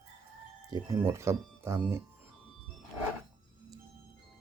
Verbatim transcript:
เก็บให้หมดครับตามนี้